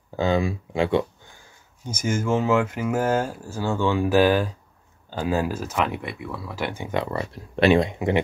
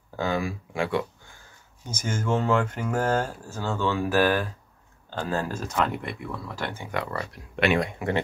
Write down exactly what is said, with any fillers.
Um, and I've got, you can see there's one ripening there, there's another one there, and then there's a tiny baby one. I don't think that'll ripen. But anyway, I'm going to